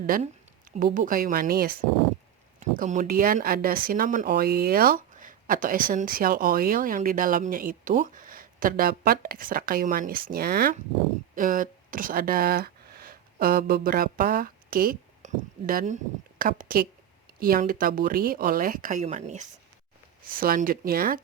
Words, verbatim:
dan bubuk kayu manis. Kemudian ada cinnamon oil atau essential oil yang di dalamnya itu terdapat ekstrak kayu manisnya. E, terus ada e, beberapa cake dan cupcake yang ditaburi oleh kayu manis. Selanjutnya